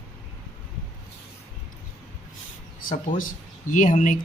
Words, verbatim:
suppose ये हमने